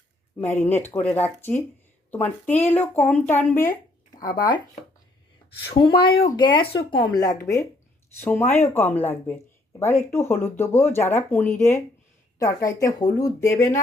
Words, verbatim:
Marinate করে রাখছি। তোমার তেলও কম টানবে, আবার সময়ও গ্যাসও কম লাগবে, সময়ও কম লাগবে। এবার একটু হলুদ দেবো। যারা পনিরে তরকারিতে হলুদ দেবে না